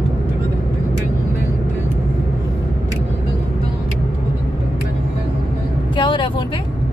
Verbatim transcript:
क्या हो रहा है फोन पे?